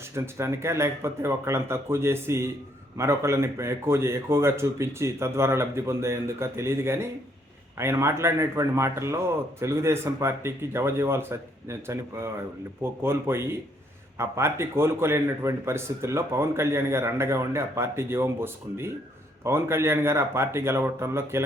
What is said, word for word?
సృష్టించడానికే, లేకపోతే ఒకళ్ళని తక్కువ చేసి మరొకళ్ళని ఎక్కువ ఎక్కువగా చూపించి తద్వారా లబ్ధి పొందేందుక తెలియదు. కానీ ఆయన మాట్లాడినటువంటి మాటల్లో తెలుగుదేశం పార్టీకి జవజీవాలు చని కోల్పోయి ఆ పార్టీ కోలుకోలేనటువంటి పరిస్థితుల్లో పవన్ కళ్యాణ్ గారు అండగా ఉండి ఆ పార్టీ జీవం పోసుకుంది. పవన్ కళ్యాణ్ గారు ఆ పార్టీ గెలవటంలో కీలక